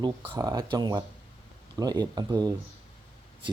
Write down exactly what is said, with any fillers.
ลูกค้าจังหวัดร้อยเอ็ดอำเภอ